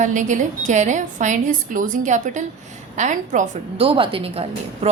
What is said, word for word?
निकालने के लिए कह रहे हैं find his closing capital and profit, दो बातें निकालनी है।